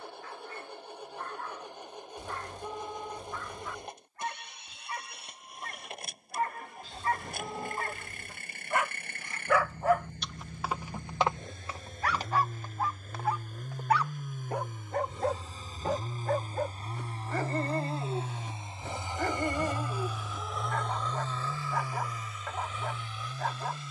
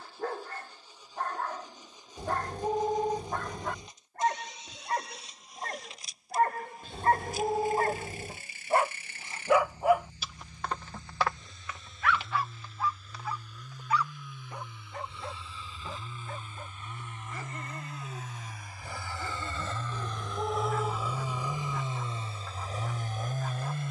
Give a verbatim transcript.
(no speech)